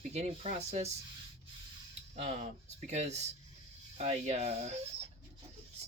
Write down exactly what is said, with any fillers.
beginning process. Uh, it's because I uh,